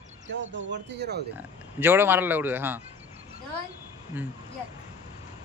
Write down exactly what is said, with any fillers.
जेवढं मारायला एवढं हां